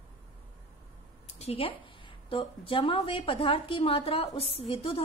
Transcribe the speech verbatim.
ठीक है। तो जमा हुए पदार्थ की मात्रा उस विद्युत